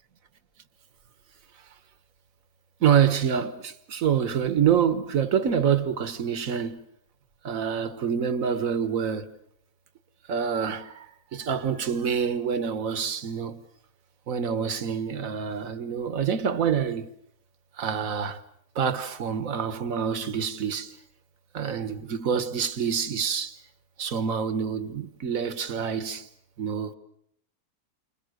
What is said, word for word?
No, it's, yeah. So, so you know, if you are talking about procrastination, uh, I could remember very well. Uh, it happened to me when I was, you know, when I was in, uh, you know, I think that when I uh, back from uh, from our house to this place, and because this place is somehow, you know, left, right, you know,